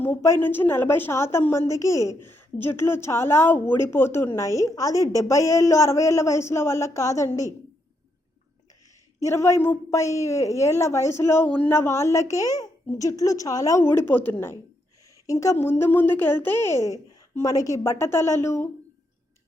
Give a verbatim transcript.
ముప్పై నుంచి నలభై శాతం మందికి జుట్లు చాలా ఊడిపోతున్నాయి. అది డెబ్బై ఏళ్ళు అరవై ఏళ్ళ వయసులో వాళ్ళకి కాదండి, ఇరవై ముప్పై ఏళ్ళ వయసులో ఉన్న వాళ్ళకే జుట్లు చాలా ఊడిపోతున్నాయి. ఇంకా ముందు ముందుకు వెళ్తే మనకి బట్టతలలు,